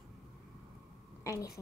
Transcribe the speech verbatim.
anything.